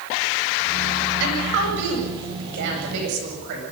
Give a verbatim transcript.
And how do you began the big smoke crater?